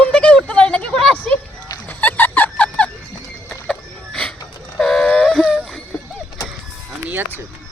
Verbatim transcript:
ঘুম থেকে উঠতে পারি না, কি করে আসি? আমি আছি